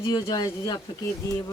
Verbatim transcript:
দিও জয় দিদি আপনাকে দিয়ে